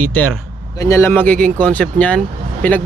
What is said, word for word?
liter. Ganyan lang magiging concept niyan. Pinag